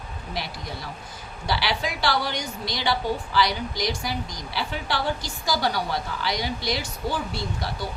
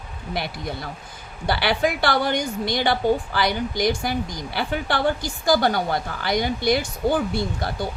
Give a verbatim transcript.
material. Now the Eiffel Tower is made up of iron plates and beam. Eiffel Tower किसका बना हुआ था? Iron plates और beam का. तो